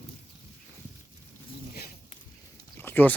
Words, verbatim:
โจ